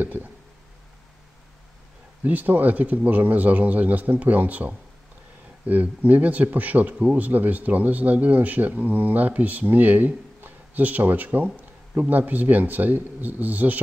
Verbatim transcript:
Listą etykiet możemy zarządzać następująco. Mniej więcej po środku, z lewej strony, znajdują się napis mniej ze strzałeczką lub napis więcej ze strzałeczką.